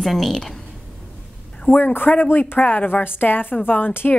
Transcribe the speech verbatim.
in need. We're incredibly proud of our staff and volunteers